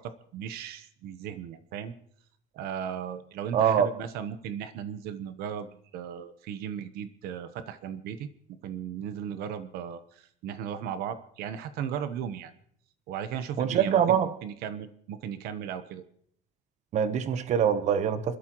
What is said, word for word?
مش مش ذهني يعني فاهم. آه لو انت اه. حابب مثلا ممكن ان احنا ننزل نجرب آه في جيم جديد آه فتح جنب بيتي، ممكن ننزل نجرب آه ان احنا نروح مع بعض يعني، حتى نجرب يوم يعني، وبعد كده نشوف الدنيا ونشجع ممكن بعض. ممكن يكمل ممكن يكمل او كده. ما عنديش مشكلة والله، يلا اتفق.